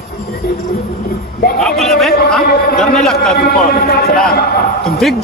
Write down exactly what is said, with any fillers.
apa namanya? Karena lah kata tumpah, tumpah.